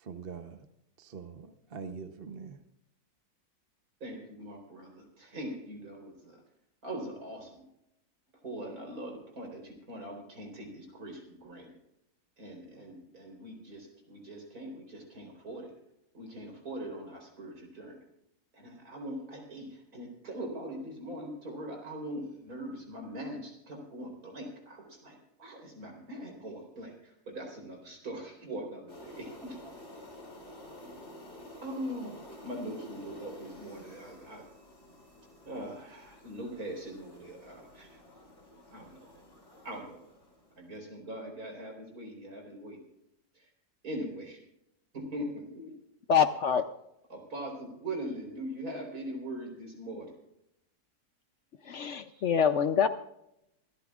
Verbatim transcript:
from God. So I yield from there. Thank you, my brother. Thank you. That was a that was an awesome pour, and I love the point that you point out. We can't take this grace for granted, and and and we just we just can't. We just can't afford it. We can't afford it on our spiritual journey. And I, I won't. I, and the thing about it this morning, Terrell, I was nervous. My mind just kept going blank. I was like, why is my mind going blank? But that's another story for another day. Oh, my notes were a little up this morning. I, I, uh, notepad sitting over there. I, I don't know. I don't know. I guess when God got to have his way, he have his way. Anyway. That part. Apostle Gwendolyn, do you have any words this morning? Yeah, when God